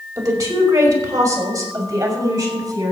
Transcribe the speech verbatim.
But the two great apostles of the evolution theory